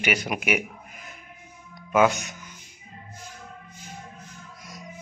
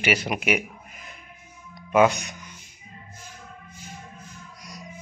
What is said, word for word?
Station के पास।